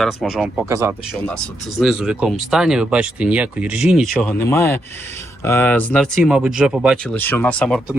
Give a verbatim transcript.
Зараз можу вам показати, що у нас от знизу в якому стані. Ви бачите, ніякої ржі, нічого немає. Знавці, мабуть, вже побачили, що у нас